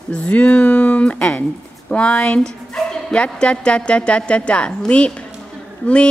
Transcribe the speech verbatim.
Zoom and blind. Ya da da da da da da. Leap, leap.